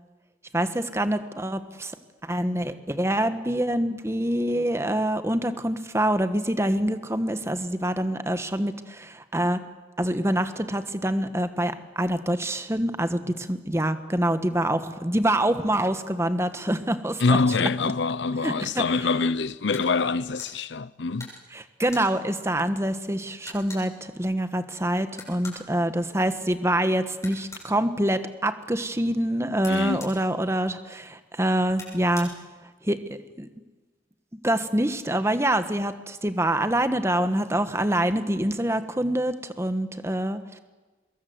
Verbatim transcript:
ich weiß jetzt gar nicht, ob es eine Airbnb-Unterkunft äh, war oder wie sie da hingekommen ist. Also sie war dann äh, schon mit, äh, also übernachtet hat sie dann äh, bei einer Deutschen, also die zum, ja genau, die war auch, die war auch mal ausgewandert aus Deutschland. Okay, aber, aber ist da mittlerweile, mittlerweile ansässig, ja. Mhm. Genau, ist da ansässig schon seit längerer Zeit und äh, das heißt, sie war jetzt nicht komplett abgeschieden äh, mhm. oder, oder äh, ja, hier, das nicht, aber ja, sie hat, sie war alleine da und hat auch alleine die Insel erkundet und äh,